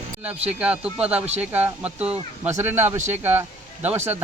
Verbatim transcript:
ಅಭಿಷೇಕ, ತುಪ್ಪದ ಅಭಿಷೇಕ ಮತ್ತು ಮೊಸರಿನ ಅಭಿಷೇಕ, ದವಸ